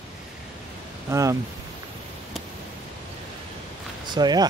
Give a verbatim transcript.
Um, so yeah,